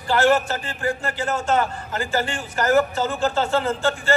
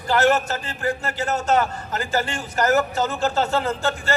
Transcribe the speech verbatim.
skywalk साठी प्रयत्न केला होता आणि त्यांनी स्कायवॉक चालू करत असताना नंतर तिथे